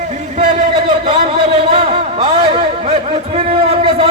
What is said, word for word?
दिल पे लेके जो काम करे ना भाई, मैं कुछ भी नहीं हूँ आपके साथ।